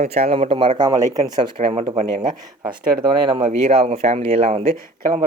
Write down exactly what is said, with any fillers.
சேனலை மட்டும் மறக்காமல் லைக் அண்ட் சப்ஸ்கிரைப் மட்டும் பண்ணிடுங்க. ஃபஸ்ட்டு எடுத்தோடனே நம்ம வீரா அவங்க ஃபேமிலியெல்லாம் வந்து கிளம்ப